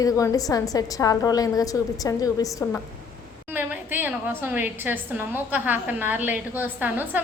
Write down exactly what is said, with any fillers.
ఇదిగోండి సన్సెట్ చాలా రోజులు ఎందుకు చూపించాను చూపిస్తున్నా. మేమైతే ఈయన కోసం వెయిట్ చేస్తున్నాము. ఒక హాఫ్ అన్ అవర్ లేట్గా వస్తాను.